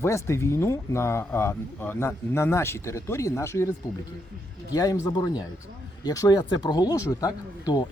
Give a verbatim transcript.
вести війну на, на, на нашій території нашої республіки. Я їм забороняю це. Якщо я це проголошую, так, то